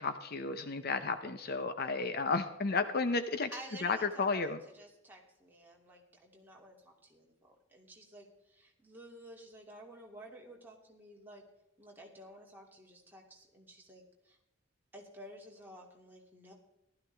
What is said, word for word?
talk to you if something bad happens, so I, uh, I'm not going to text I you back literally or call told her you. to just text me. I'm like, "I do not wanna talk to you on the phone." And she's like, she's like, "I wanna why don't you wanna talk to me?" Like I'm like, "I don't wanna talk to you, just text." And she's like, "It's better to talk." I'm like, "No."